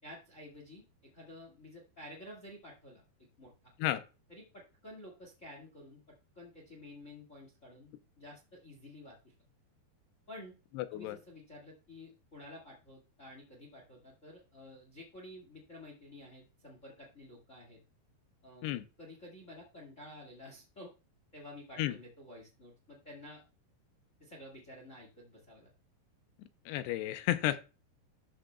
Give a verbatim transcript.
त्याच ऐवजी एखादं मी जर पॅराग्राफ जरी पाठवला एक मोठा, हां. तरी पटकन लोकं स्कॅन करून, पटकन त्याचे मेन-मेन पॉइंट्स काढून जास्त इझिली वाचू शकतात. पण तुम्ही बरोबर. जसं विचारलत, की कुणाला पाठवता आणि कधी पाठवता, तर अ, जे कोणी मित्र-मैत्रिणी आहेत, संपर्कातली लोकं आहेत, अ, हं. कधी-कधी मला कंटाळा आलेला असतो, तेव्हा मी हं. पाठवून देतो व्हॉईस नोट्स. मग त्यांना ते सगळं बिचाऱ्यांना ऐकत बसावं लागतं. अरे!